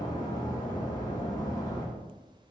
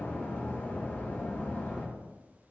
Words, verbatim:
(no speech)